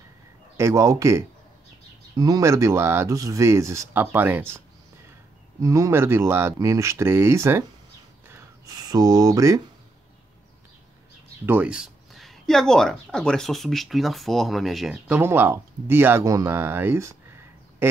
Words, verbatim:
é igual ao quê? Número de lados vezes a parênteses. Número de lados menos três, né? Sobre dois. E agora? Agora é só substituir na fórmula, minha gente. Então vamos lá, ó. Diagonais